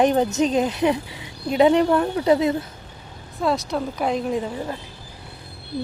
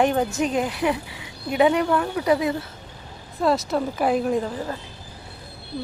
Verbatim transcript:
ಕಾಯಿ ವಜ್ಜಿಗೆ ಗಿಡನೇ ಬಾಳ್ಬಿಟ್ಟದೆ ಇದು. ಸೊ ಅಷ್ಟೊಂದು ಕಾಯಿಗಳಿದಾವೆ ಇವಾಗ.